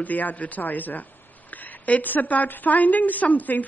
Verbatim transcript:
the advertiser. It's about finding something